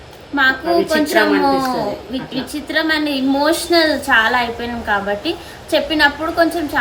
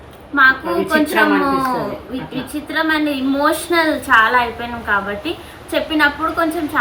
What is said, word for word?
మాకు కొంచెం విచిత్రం అండ్ ఇమోషనల్ చాలా అయిపోయినాం కాబట్టి చెప్పినప్పుడు కొంచెం